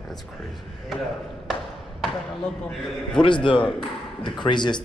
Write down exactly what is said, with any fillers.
That's crazy. Yeah. Like a local. What is the the craziest